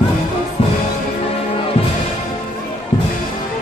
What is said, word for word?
(no speech)